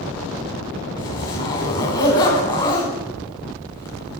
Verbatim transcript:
(no speech)